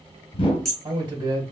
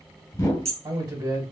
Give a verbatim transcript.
I went to bed.